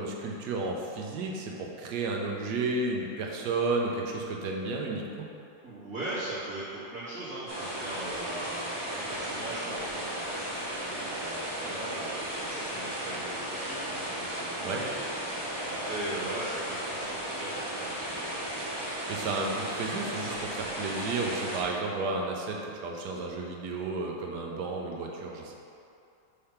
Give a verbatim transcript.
Sculpture en physique, c'est pour créer un objet, une personne, quelque chose que tu aimes bien uniquement? Ouais, ça peut être pour plein de choses, hein. Tu peux faire, heu, un personnage par exemple en sculpture, heu, voilà, heu, si tu veux créer un prototype, tu peux faire ça en Ouais. physique. Après, heu, voilà, ça peut être assez différent, quoi. Et ça a un but précis, c'est juste pour faire plaisir ou c'est par exemple, voilà, un asset que tu vas rajouter dans un jeu vidéo, heu, comme un banc ou une voiture, je sais pas.